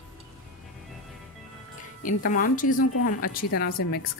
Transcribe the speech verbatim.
इन तमाम चीज़ों को हम अच्छी तरह से मिक्स